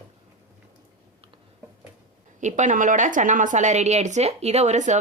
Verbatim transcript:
இப்போ நம்மளோட சன்னா மசாலா ரெடி ஆயிடுச்சு. இதை ஒரு